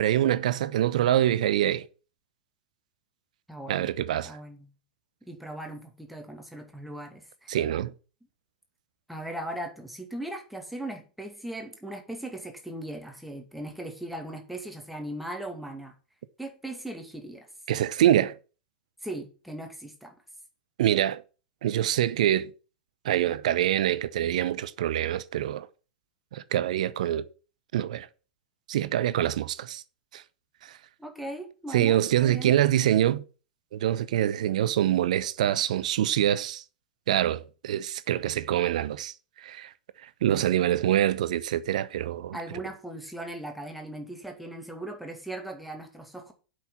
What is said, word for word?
hay una casa en otro lado y viajaría ahí. Está A bueno, ver qué está pasa. bueno. Y probar un poquito de conocer otros lugares. Sí, ¿no? A ver, ahora tú, si tuvieras que hacer una especie, una especie que se extinguiera, si tenés que elegir alguna especie, ya sea animal o humana, ¿qué especie elegirías? Que se extinga. Sí, que no exista más. Mira, yo sé que hay una cadena y que tendría muchos problemas, pero acabaría con... el- No, bueno, sí, acabaría con las moscas. Ok, Sí, yo, bueno, yo no está sé quién bien. las diseñó, yo no sé quién las diseñó, son molestas, son sucias, claro, es, creo que se comen a los, los animales muertos y etcétera, pero, pero Alguna función en la cadena alimenticia tienen seguro, pero es cierto que a nuestros ojos